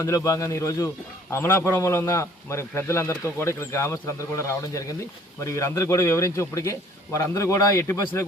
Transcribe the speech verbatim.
అందులో భాగంగా ఈరోజు అమలాపురంలో ఉన్న మరి పెద్దలందరితో కూడా ఇక్కడ గ్రామస్తులందరూ కూడా రావడం జరిగింది. మరి వీరందరూ కూడా వివరించి ఇప్పటికే వారందరూ కూడా ఎట్టి బస్సులో